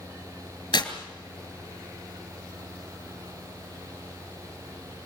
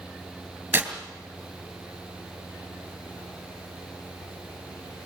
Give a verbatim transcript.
(no speech)